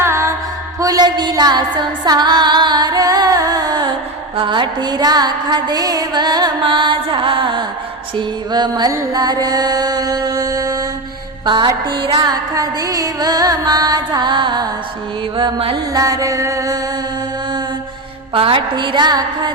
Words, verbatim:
फुलविला संसार पाठी राखा देव माझा शिव मल्हार पाठी राखा देव माझा शिव मल्हार पाठी राखा